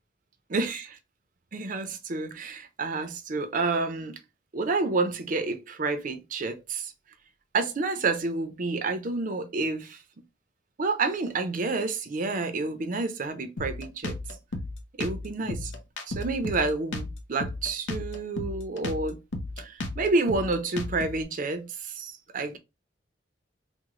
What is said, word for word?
It has to. It has to. Um, would I want to get a private jet? As nice as it will be, I don't know if. Well, I mean, I guess yeah, it would be nice to have a private jet. It would be nice. So maybe like like two or maybe one or two private jets. Like